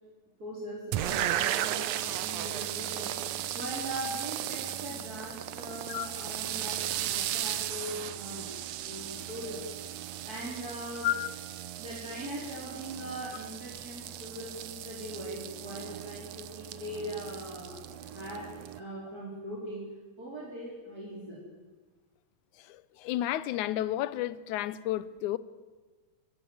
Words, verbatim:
poses when uh, this text is done uh, and uh, the trainer shouting uh, instructions to the, the device while trying to keep their uh, hair uh, from floating over their eyes. Imagine underwater transport though.